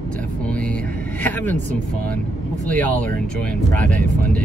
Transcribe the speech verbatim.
Definitely having some fun. Hopefully y'all are enjoying Friday Fun Day.